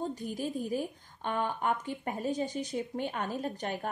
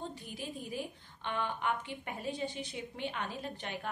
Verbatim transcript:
वो धीरे धीरे आपके पहले जैसी शेप में आने लग जाएगा।